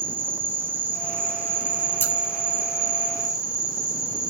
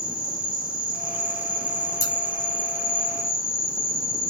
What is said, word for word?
(no speech)